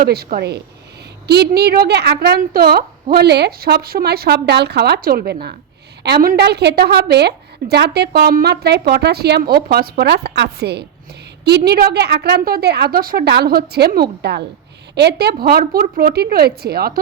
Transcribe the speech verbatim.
প্রবেশ করে। কিডনি রোগে আক্রান্ত হলে সব সময় সব ডাল খাওয়া চলবে না। এমন ডাল খেতে হবে যাতে কম মাত্রায় পটাশিয়াম ও ফসফরাস আছে। কিডনি রোগে আক্রান্তদের আদর্শ ডাল হচ্ছে মুগ ডাল। এতে ভরপুর প্রোটিন রয়েছে।